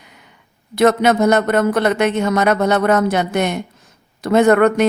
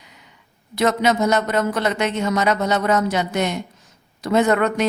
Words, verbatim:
जो अपना भला बुरा, उनको लगता है कि हमारा भला बुरा हम जानते हैं, तुम्हें ज़रूरत नहीं